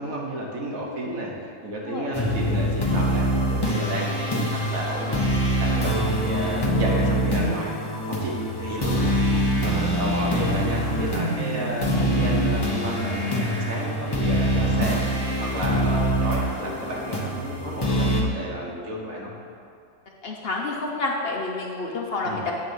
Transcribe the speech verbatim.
Đúng không? Như là tiếng gõ phím nè, những cái tiếng, a, đàn guitar nè, siêu tầm nè, cũng như là đàn hát tạo tạo cho cái, a, dạy sau khi ra ngoài không chỉ thể hiện luôn. Ờ, tò mò thì cả nhà không biết là cái, a, cái âm nhạc sáng hoặc là nhạc sáng hoặc là nói là các bạn có có một cái để là chưa các bạn không? Ánh sáng thì không nha, tại vì mình ngủ trong phòng là mình bật